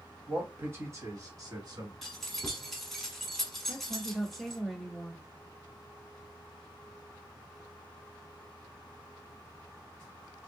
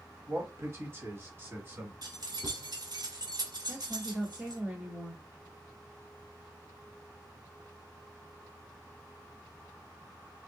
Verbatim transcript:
What pity 'tis, said some. That's why we don't sail her anymore.